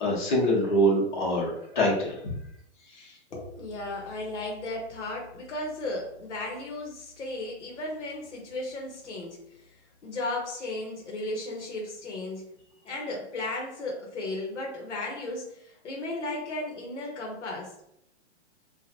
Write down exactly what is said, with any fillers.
a single role or title. Yeah, I like that thought because uh, values stay even when situations change. Jobs change, relationships change, and uh, plans uh, fail, but values remain like an inner compass.